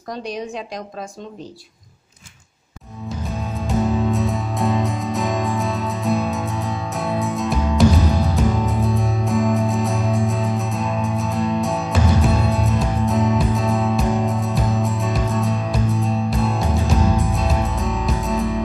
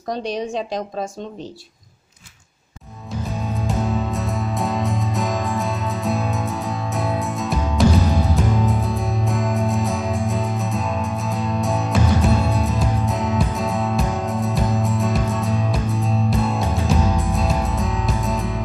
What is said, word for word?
Com Deus e até o próximo vídeo.